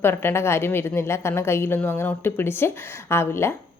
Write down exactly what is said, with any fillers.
പുരട്ടേണ്ട കാര്യം വരുന്നില്ല, കാരണം കയ്യിലൊന്നും അങ്ങനെ ഒട്ടിപ്പിടിച്ച് ആവില്ല.